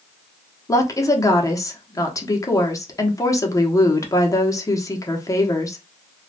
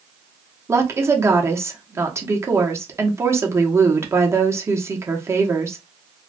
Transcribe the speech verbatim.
Luck is a goddess, not to be coerced and forcibly wooed by those who seek her favors.